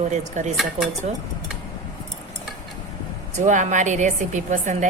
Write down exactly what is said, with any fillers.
Storage કરી શકો છો. જો આ મારી રેસીપી પસંદ